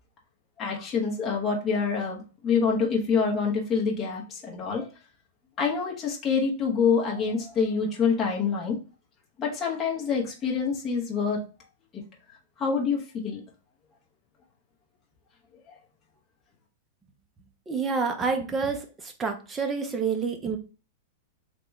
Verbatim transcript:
actions, uh, what we are uh, we want to, if we are going to fill the gaps and all. I know it's scary to go against the usual timeline, but sometimes the experience is worth it. How would you feel? Yeah, I guess structure is really